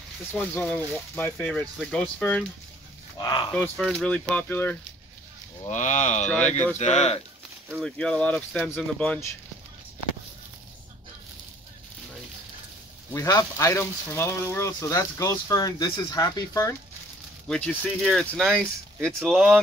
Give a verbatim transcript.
This one's one of my favorites, the Ghost Fern. Wow. Ghost Fern's really popular. Wow, Dried look Ghost at that. Fern. And look, you got a lot of stems in the bunch. Nice. We have items from all over the world. So that's Ghost Fern. This is Happy Fern, which you see here. It's nice. It's long.